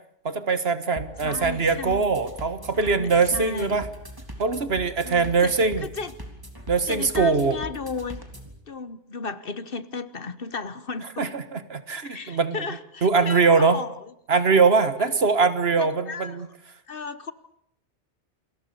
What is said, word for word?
เขาจะไปซานแฟนเอ่อซานดิเอโกเขาเขาไปเรียน nursing หรือเปล่าเขารู้สึกไป attend nursing nursing school ดูดูดูแบบ educated นะดูแต่ละคนมันดู unreal เนาะ unreal ป่ะ that's so unreal มันมันเออ